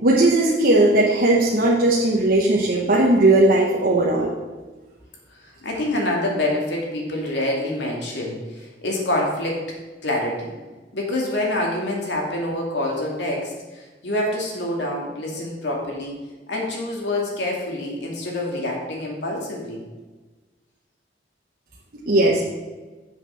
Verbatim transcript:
which is a skill that helps not just in relationship but in real life overall. I think another benefit people rarely mention is conflict clarity. Because when arguments happen over calls or text, you have to slow down, listen properly, and choose words carefully instead of reacting impulsively. Yes,